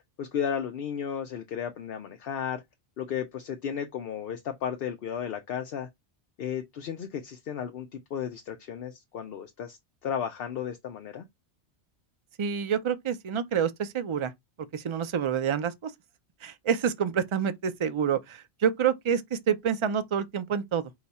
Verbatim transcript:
pues, cuidar a los niños, el querer aprender a manejar, lo que, pues, se tiene como esta parte del cuidado de la casa. Eh, ¿tú sientes que existen algún tipo de distracciones cuando estás trabajando de esta manera? Sí, yo creo que sí, no creo, estoy segura, porque si no, no se me olvidarían las cosas. Eso es completamente seguro. Yo creo que es que estoy pensando todo el tiempo en todo.